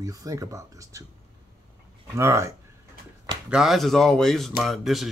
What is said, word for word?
you think about this too. All right, guys, as always, my this is